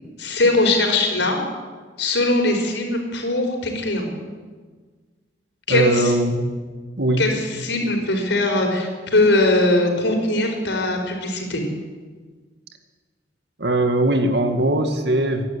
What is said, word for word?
ces recherches-là selon les cibles pour tes clients? Quelle, euh, oui. quelle cible peut, faire, peut euh, contenir ta publicité? euh, Oui, en gros, c'est